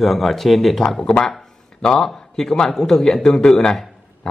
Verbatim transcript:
thường ở trên điện thoại của các bạn. Đó, thì các bạn cũng thực hiện tương tự này.